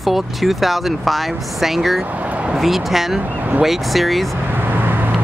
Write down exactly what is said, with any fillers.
Full two thousand five Sanger V ten Wake Series